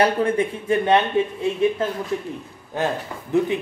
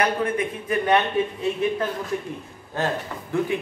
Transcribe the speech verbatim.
খেয়াল করে দেখি যে ন্যান্ড এই গেটটার মধ্যে কি হ্যাঁ দুটি